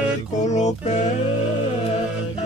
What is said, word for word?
Colopè.